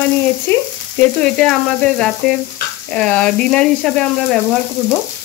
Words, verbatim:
নিয়েছি, যেহেতু এটা আমাদের রাতের ডিনার হিসাবে আমরা ব্যবহার করব।